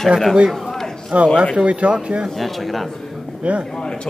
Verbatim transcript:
Check after it out. we, oh, after we talked, yeah? Yeah, check it out. Yeah.